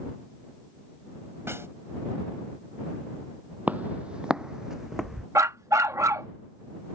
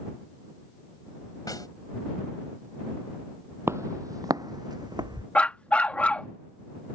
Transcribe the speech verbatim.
(no speech)